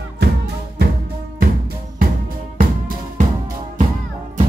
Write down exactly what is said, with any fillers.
(no speech)